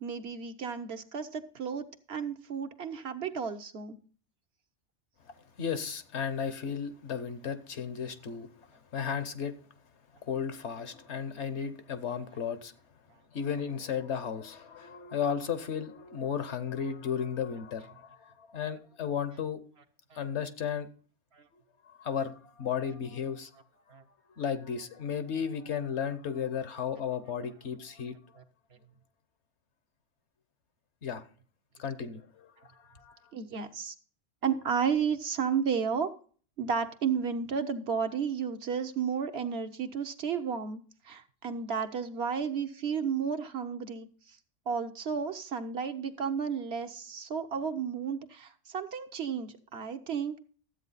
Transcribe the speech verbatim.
Maybe we can discuss the cloth and food and habit also. Yes, and I feel the winter changes too. My hands get cold fast and I need a warm clothes even inside the house. I also feel more hungry during the winter and I want to understand our body behaves like this. Maybe we can learn together how our body keeps heat. Yeah, continue. Yes. And I read somewhere that in winter the body uses more energy to stay warm, and that is why we feel more hungry. Also, sunlight become a less, so our mood something change. I think